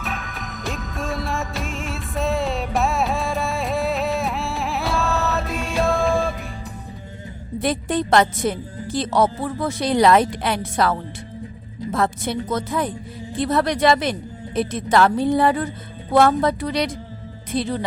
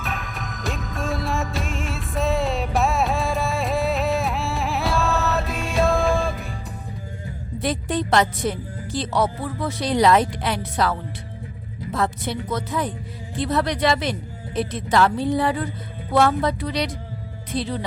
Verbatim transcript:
एक नदी से बह रहे हैं आदि योगी। দেখতেই পাচ্ছেন কি অপূর্ব সেই লাইট অ্যান্ড সাউন্ড। ভাবছেন কোথায় কিভাবে যাবেন? এটি তামিলনাড়ুর কোয়াম্বাটুরের থিরুনাল।